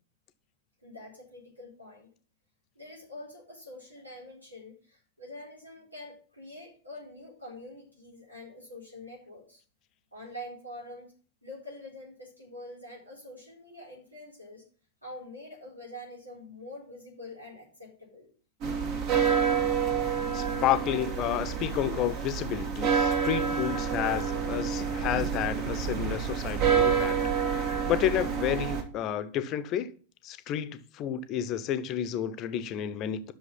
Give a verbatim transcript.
And that's a critical point. There is also a social dimension. Veganism can create a new communities and social networks. Online forums, local vegan festivals, and a social media influencers have made a veganism more visible and acceptable. Sparkling, uh, speaking of visibility, street foods has has has had a similar societal impact, but in a very uh, different way. Street food is a centuries-old tradition in many